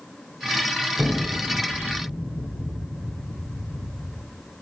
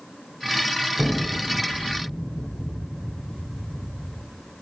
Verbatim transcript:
(no speech)